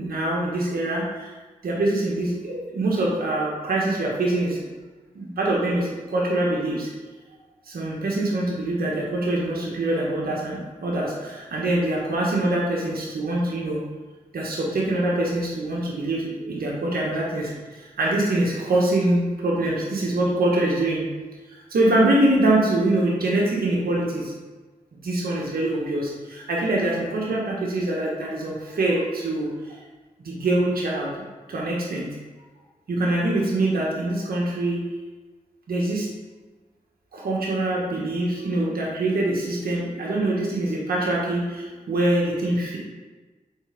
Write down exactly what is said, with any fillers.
now in this era. There are places in this most of uh, crisis we are facing is part of them is cultural beliefs. Some persons want to believe that their culture is more superior than others and others, and then they are coercing other persons to want to, you know, they're subjecting other persons to want to believe in their culture and that is, and this thing is causing problems. This is what culture is doing. So if I'm bringing it down to, you know, genetic inequalities, this one is very obvious. I feel like there are some cultural practices that, are, that is unfair to the girl child to an extent. You can agree with me that in this country, there's this cultural beliefs, you know, that created a system. I don't know, this thing is a patriarchy where the thing